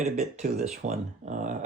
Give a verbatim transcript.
a bit to this one. Uh,